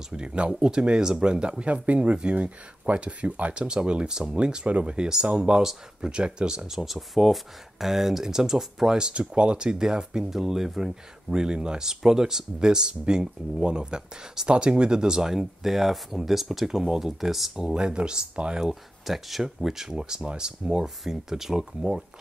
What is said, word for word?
with you. Now, Ultime is a brand that we have been reviewing quite a few items. I will leave some links right over here, soundbars, projectors, and so on and so forth. And in terms of price to quality, they have been delivering really nice products, this being one of them. Starting with the design, they have on this particular model this leather style texture, which looks nice, more vintage look, more